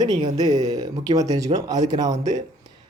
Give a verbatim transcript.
நீங்கள் வந்து முக்கியமாக தெரிஞ்சுக்கணும். அதுக்கு நான் வந்து